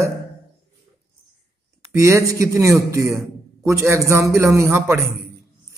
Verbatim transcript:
PH कितनी होती है, कुछ एग्जाम्पल हम यहाँ पढ़ेंगे।